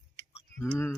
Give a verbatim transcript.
Hmm.